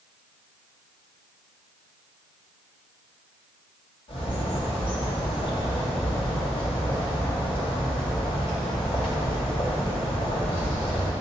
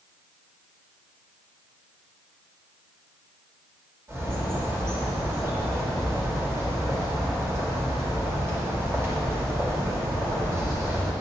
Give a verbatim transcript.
(no speech)